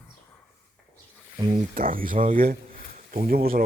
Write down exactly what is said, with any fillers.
음, 딱 이상하게 동전보살하고